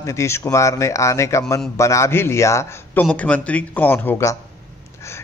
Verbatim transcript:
नीतीश कुमार ने आने का मन बना भी लिया तो मुख्यमंत्री कौन होगा?